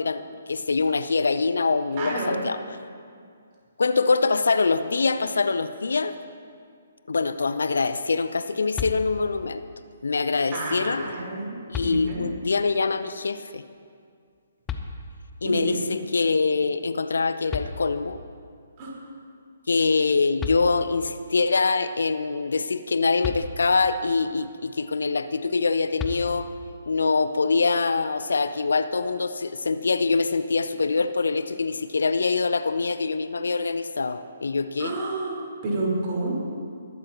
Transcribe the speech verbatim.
qué sé yo, una ají de gallina o un lugar salteado. Cuento corto, pasaron los días, pasaron los días. Bueno, todas me agradecieron, casi que me hicieron un monumento. Me agradecieron y un día me llama mi jefe y me dice que encontraba que era el colmo, que yo insistiera en decir que nadie me pescaba y, y, y que con la actitud que yo había tenido no podía, o sea, que igual todo el mundo sentía que yo me sentía superior por el hecho que ni siquiera había ido a la comida que yo misma había organizado. Y yo, ¿qué? ¿Pero cómo?